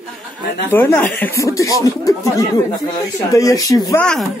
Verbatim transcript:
בוא'נה, איפה תשנו בדיוק? בישיבה!